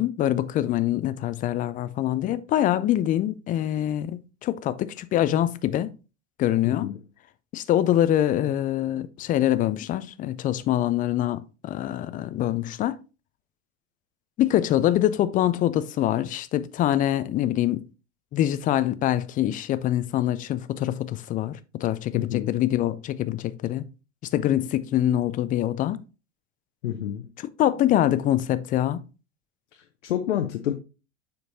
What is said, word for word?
Böyle bakıyordum hani ne tarz yerler var falan diye. Bayağı bildiğin eee, çok tatlı küçük bir ajans gibi görünüyor. İşte odaları eee, şeylere bölmüşler. eee, çalışma alanlarına eee, bölmüşler. Birkaç oda bir de toplantı odası var. İşte bir tane ne bileyim dijital belki iş yapan insanlar için fotoğraf odası var. Fotoğraf Hı hı. çekebilecekleri, video çekebilecekleri. İşte green screen'in olduğu bir oda. Hı hı. Çok tatlı geldi konsept ya. Çok mantıklı.